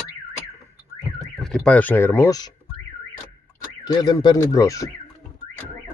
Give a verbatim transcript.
Χτυπάει ο συναγερμός και δεν παίρνει μπρος.